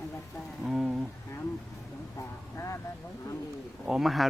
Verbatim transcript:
วัดป่าอ๋อน้ำหลวงตาน้ำน้ำหลวงพี่อ๋อมาหา